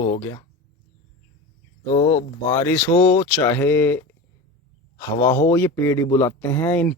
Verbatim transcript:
हो गया। तो बारिश हो चाहे हवा हो, ये पेड़ ही बुलाते हैं। इन